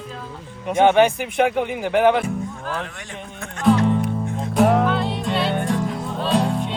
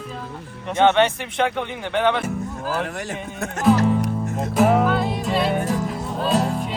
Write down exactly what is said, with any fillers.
Ya ben size bir şarkı alayım da beraber. Kaybet.